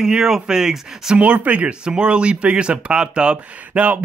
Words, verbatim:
Hero figs. Some more figures. Some more Elite figures have popped up. Now,